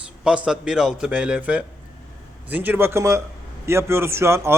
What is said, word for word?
Passat bir nokta altı B L F. Zincir bakımı yapıyoruz şu an.